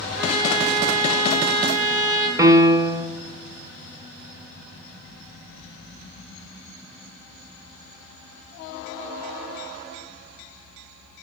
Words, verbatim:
(no speech)